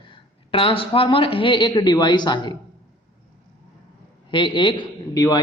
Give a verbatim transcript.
transformer हे एक device आहे, हे एक डिव्हाइस